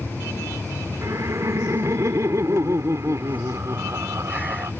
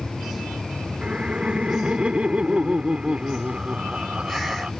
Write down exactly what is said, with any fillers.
(no speech)